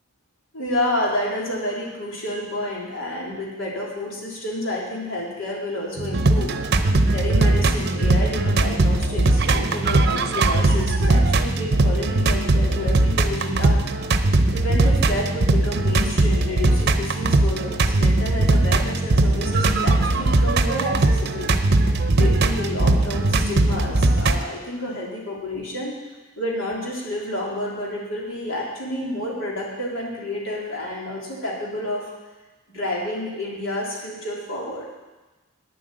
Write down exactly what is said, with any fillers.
Yeah, that is a very crucial point. And with better food systems, I think healthcare will also improve. Telemedicine, A I driven diagnostics, and remote devices could actually take priority compared to everyday routine tasks. Preventive care could become mainstream, reducing disease burdens. Mental health awareness and services could actually become more accessible, breaking the long-term stigmas. Uh, I think a healthy population will not just live longer, but it will be actually more productive and creative and also capable of driving India's future forward.